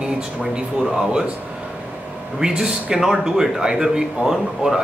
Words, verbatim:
needs twenty-four hours. We just cannot do it. Either we earn or